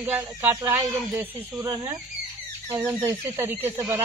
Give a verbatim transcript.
काट रहा है, एकदम देसी सूरन है, एकदम देसी तरीके से बना